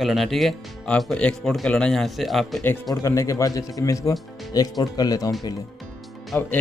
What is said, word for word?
कर लेना है। ठीक है, आपको एक्सपोर्ट कर लेना है। यहाँ से आपको एक्सपोर्ट करने के बाद जैसे कि मैं इसको एक्सपोर्ट कर लेता हूँ पहले। अब